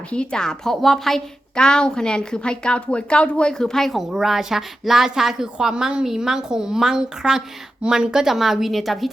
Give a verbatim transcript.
พี่จ๋าเพราะว่าไพ่เก้าคะแนนคือไพ่เก้าถ้วยเก้าถ้วยคือไพ่ของราชาราชาคือความมั่งมีมั่งคงมั่งคั่งมันก็จะมาวีเนจ้ะพี่